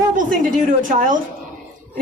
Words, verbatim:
Horrible thing to do to a child.